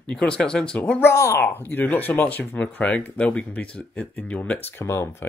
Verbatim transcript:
You call a Scout Sentinel. Hurrah! You do lots of marching from a crag. They'll be completed in your next command phase.